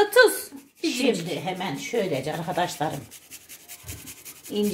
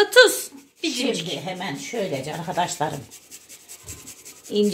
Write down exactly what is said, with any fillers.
Tuz. Şimdi hemen şöylece arkadaşlarım. İnce